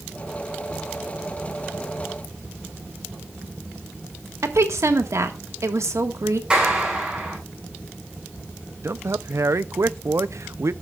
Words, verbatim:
I picked some of that. It was so great. Jump up, Harry. Quick, boy. We